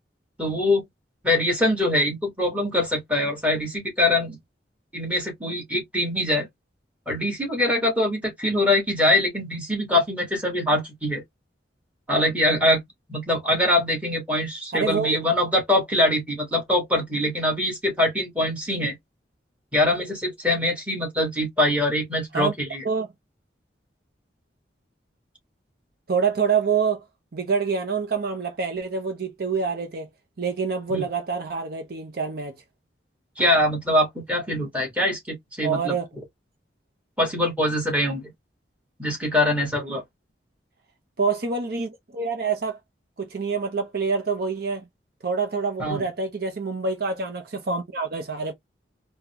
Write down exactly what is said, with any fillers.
तो वो वेरिएशन जो है इनको प्रॉब्लम कर सकता है, और शायद इसी के कारण इनमें से कोई एक टीम ही जाए। और डीसी वगैरह का तो अभी तक फील हो रहा है कि जाए, लेकिन डीसी भी काफी मैचेस अभी हार चुकी है। हालांकि अ- अ- मतलब अगर आप देखेंगे पॉइंट्स अरे टेबल वो में ये वन ऑफ द टॉप खिलाड़ी थी, मतलब टॉप पर थी, लेकिन अभी इसके थर्टीन पॉइंट्स ही हैं। ग्यारह में से सिर्फ छह मैच ही मतलब जीत पाई है और एक मैच हाँ ड्रॉ खेली है। वो थोड़ा थोड़ा वो बिगड़ गया ना उनका मामला। पहले थे वो जीतते हुए आ रहे थे, लेकिन अब वो हम्म। लगातार हार गए तीन चार मैच। क्या मतलब आपको क्या फील होता है, क्या इसके पीछे और मतलब पॉसिबल कॉजेस रहे होंगे जिसके कारण ऐसा हुआ? पॉसिबल रीजन तो यार ऐसा कुछ नहीं है, मतलब प्लेयर तो वही है। थोड़ा थोड़ा वो हाँ। रहता है कि जैसे मुंबई का अचानक से फॉर्म में आ गए सारे,